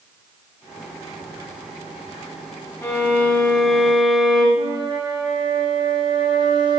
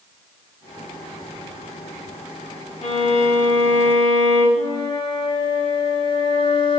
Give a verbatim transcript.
(no speech)